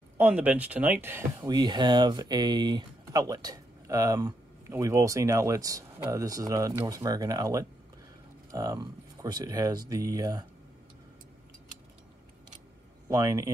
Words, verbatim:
On the bench tonight, we have a outlet. Um, we've all seen outlets. Uh, this is a North American outlet. Um, of course, it has the uh, line in